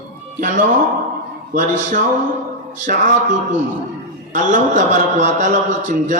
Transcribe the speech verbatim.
কেন? ওয়ারিশাউ শাআতুকুম, আল্লাহ তাবারক ওয়া তাআলা বলছেন